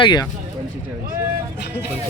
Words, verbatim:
गया पंचेचाळीस